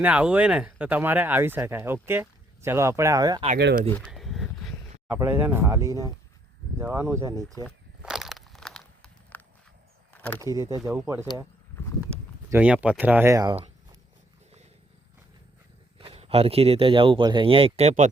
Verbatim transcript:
ને આવવું હોય ને તો તમારે આવી શકાય. ઓકે, ચલો આપણે હવે આગળ વધીએ. આપણે છે ને હાલીને જવાનું છે નીચે, સરખી રીતે જવું પડશે. જો અહીંયા પથરા છે, આવા સરખી રીતે જવું પડશે. અહીંયા એક પથ્થર